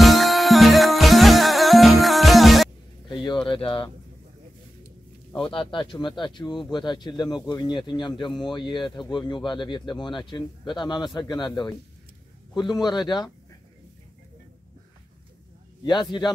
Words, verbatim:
ከየወረዳ አውጣጣችሁ መጣችሁ ቦታችን ለመጎብኘት እኛም ደግሞ የተጎብኙ ባለቤት ለመሆናችን በጣም አመሰግናለሁኝ ሁሉም ወረዳ ያ ሲዳ